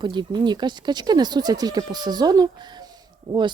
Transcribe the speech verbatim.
подібні. Ні, качки несуться тільки по сезону. Ось.